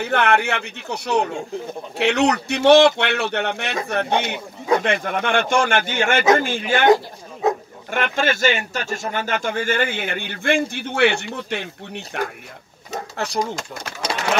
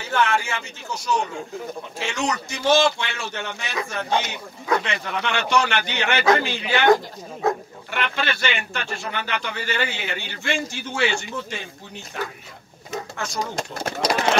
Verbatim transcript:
Ilaria vi dico solo che l'ultimo, quello della mezza, di, mezza, la maratona di Reggio Emilia, rappresenta, ci sono andato a vedere ieri, il ventiduesimo tempo in Italia, assoluto.